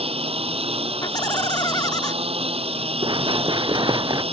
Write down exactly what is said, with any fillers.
(no speech)